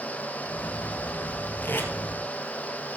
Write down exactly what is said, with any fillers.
(no speech)